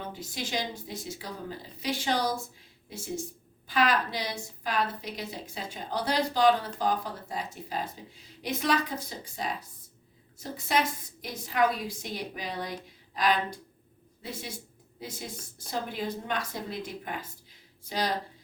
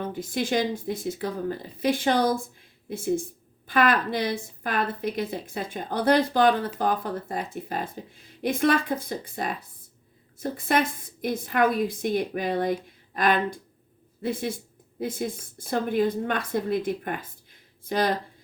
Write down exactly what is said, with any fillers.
decisions. This is government officials. This is partners, father figures, et cetera. Or those born on the fourth or the thirty-first. It's lack of success. Success is how you see it, really. And this is this is somebody who's massively depressed. So